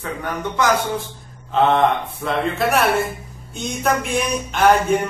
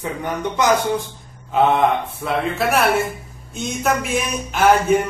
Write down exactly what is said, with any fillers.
Fernando Pasos, a Flavio Canale y también a Yelma